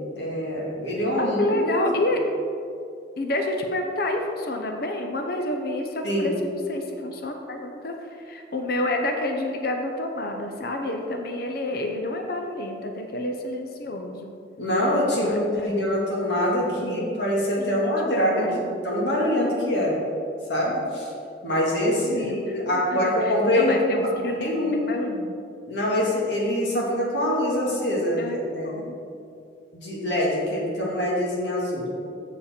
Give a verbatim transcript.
É, ele é um Ah, que legal. ônibus. E, e deixa eu te perguntar, e funciona bem? Uma vez eu vi isso, só que eu falei assim, não Sim, sei se funciona, mas não tá. O meu é daquele de ligar na tomada, sabe? Ele também, ele, ele não é barulhento, até que ele é silencioso. não, eu tinha um que liga na tomada que parecia até uma draga, de tão barulhento que era, sabe? Mas esse, agora que eu Não, mas comprei, tem uns que é bem, bem um- barulhento. não, esse, ele só fica com a luz acesa, É. é, de L E D, que ele tem um LEDzinho azul.